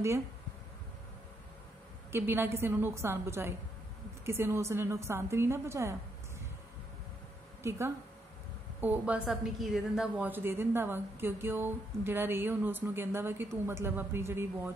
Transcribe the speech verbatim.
है कि बिना किसी नूं नुकसान पहुंचाए, किसी नूं उसने नुकसान तो नहीं ना पहुंचाया। ठीक है, वो बस अपनी की दे दिंदा, वॉच दे दिंदा वा, क्योंकि वो जिहड़ा रे उहनूं उसनूं कहंदा वा कि तू मतलब अपनी जिहड़ी वॉच